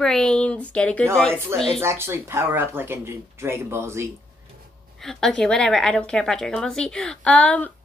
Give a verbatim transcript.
brains, get a good no, night's sleep. No, it's actually power up like in Dragon Ball Z. Okay, whatever. I don't care about Dragon Ball Z. Um...